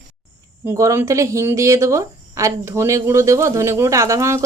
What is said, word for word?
গরম তেলে হিং দিয়ে দেবো আর ধনে গুঁড়ো দেবো। ধনে গুঁড়োটা আধা ভাঙা